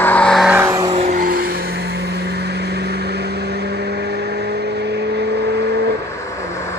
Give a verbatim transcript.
(no speech)